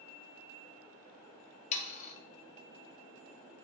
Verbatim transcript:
(no speech)